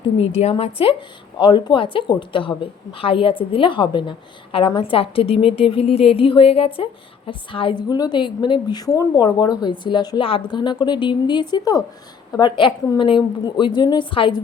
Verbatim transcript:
একটু মিডিয়াম আছে, অল্প আছে করতে হবে, হাই আছে দিলে হবে না। আর আমার চারটে ডিমের ডেভিলি রেডি হয়ে গেছে। আর সাইজগুলো দেখ মানে ভীষণ বড় বড় হয়েছিল, আসলে আধখানা করে ডিম দিয়েছি তো, এবার এক মানে ওই জন্য সাইজ